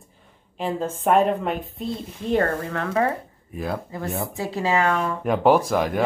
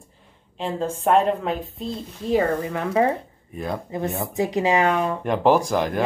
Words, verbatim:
And the side of my feet here, remember? Yep. It was yep. sticking out. Yeah, both sides, yeah.